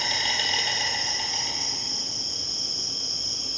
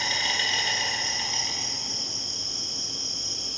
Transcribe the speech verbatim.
(no speech)